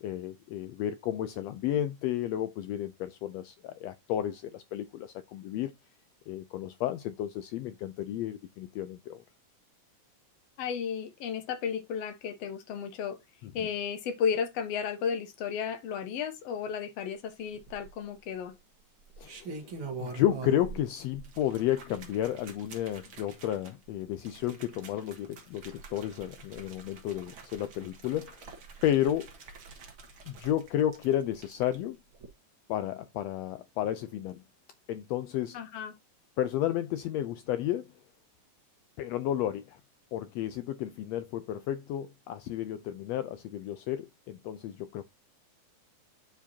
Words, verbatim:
eh, eh, ver cómo es el ambiente, luego pues vienen personas, eh, actores de las películas a convivir eh, con los fans, entonces sí, me encantaría ir definitivamente ahora. Ahí, en esta película que te gustó mucho, Ujú. eh, si pudieras cambiar algo de la historia, ¿lo harías o la dejarías así tal como quedó? Shaking a water Yo bottle. creo que sí podría cambiar alguna que otra eh, decisión que tomaron los, direc- los directores en, en el momento de hacer la película, pero yo creo que era necesario para, para, para ese final. Entonces, Ajá. personalmente sí me gustaría, pero no lo haría, porque siento que el final fue perfecto, así debió terminar, así debió ser, entonces yo creo